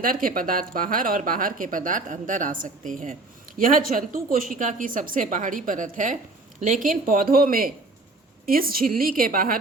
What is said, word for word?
अंदर के पदार्थ बाहर और बाहर के पदार्थ अंदर आ सकते हैं। यह जंतु कोशिका की सबसे बाहरी परत है, लेकिन पौधों में इस झिल्ली के बाहर